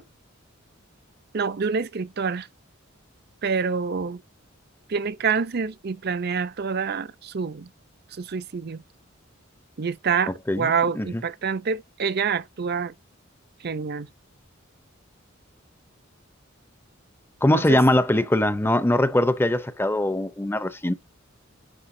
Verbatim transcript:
No, de una escritora, pero tiene cáncer y planea toda su, su suicidio. Y está, Ok. wow, Ujú. impactante. Ella actúa genial. ¿Cómo No se sé llama si, la película? No, no recuerdo que haya sacado una reciente.